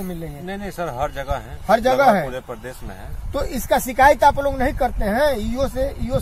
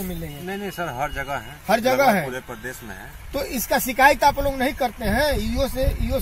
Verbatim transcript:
मिल रही है? नहीं नहीं सर, हर जगह है, हर जगह है, पूरे प्रदेश में है। तो इसका शिकायत आप लोग नहीं करते हैं ईओ से? ईओ